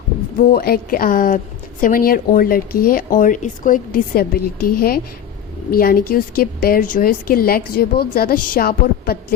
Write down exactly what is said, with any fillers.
वो एक seven year old लड़की है और इसको एक डिसेबिलिटी है, यानी कि उसके पैर जो है, उसके लेग्स जो है बहुत ज़्यादा शार्प और पतले